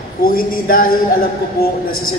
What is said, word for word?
Kung hindi dahil alam ko po na sa